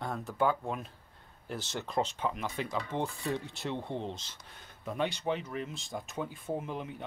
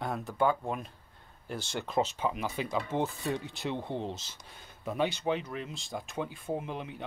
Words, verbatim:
and the back one is a cross pattern. I think they're both thirty-two holes. They're nice wide rims, they're twenty-four millimeter